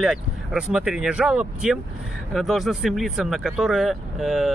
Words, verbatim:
рассмотрение жалоб тем должностным лицам, на которые